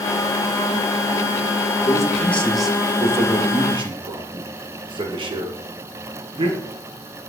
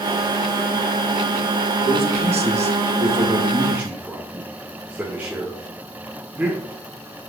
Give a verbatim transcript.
Those pieces were for the Ouija board, said the sheriff. Hmm?